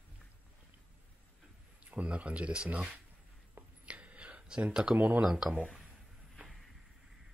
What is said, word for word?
こんな感じですな。洗濯物なんかも